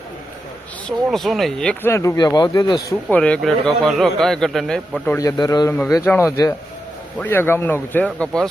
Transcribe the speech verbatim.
સોળસો ને એકસાઠ રૂપિયા ભાવ થયો છે. સુપર એક રેટ કપાસ, કાંઈ ઘટે નહીં. પટોળિયા દરરોજમાં વેચાણો છે. વડિયા ગામનો છે કપાસ.